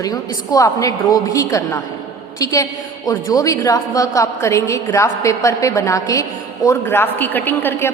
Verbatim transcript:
इसको आपने ड्रॉ भी करना है, ठीक है। और जो भी ग्राफ वर्क आप करेंगे ग्राफ पेपर पे बना के और ग्राफ की कटिंग करके